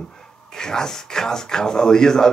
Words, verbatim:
Krass, krass, krass. Also hier ist